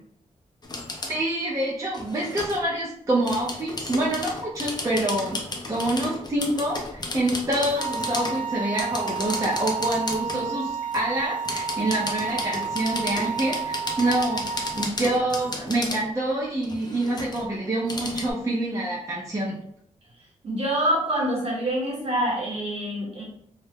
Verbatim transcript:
Sí, de hecho, ves que son varios como outfits, bueno, no muchos, pero como unos cinco, en todos sus outfits se veía fabulosa. O cuando usó sus alas en la primera canción de Ángel, no, yo me encantó y, y no sé, como que le dio mucho feeling a la canción. Yo cuando salió en esa, en,